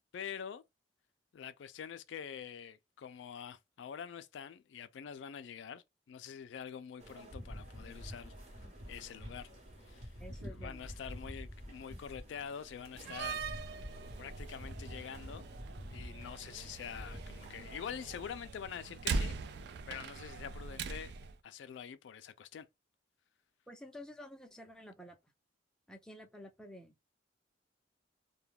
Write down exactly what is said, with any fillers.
pero la cuestión es que como a- ahora no están y apenas van a llegar, no sé si sea algo muy pronto para poder usar ese lugar. Eso es Van a verdad. estar muy, muy correteados y van a estar prácticamente llegando y no sé si sea como que igual y seguramente van a decir que sí, pero no sé si sea prudente hacerlo ahí por esa cuestión. Pues entonces vamos a hacerlo en la palapa. Aquí en la palapa de,